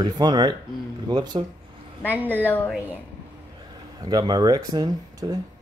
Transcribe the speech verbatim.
Pretty fun, right? Mm. Pretty cool episode? Mandalorian. I got my Rex in today.